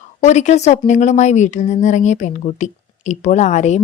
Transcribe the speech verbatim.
ഒരിക്കൽ സ്വപ്നങ്ങളുമായി വീട്ടിൽ നിന്നിറങ്ങിയ പെൺകുട്ടി ഇപ്പോൾ ആരെയും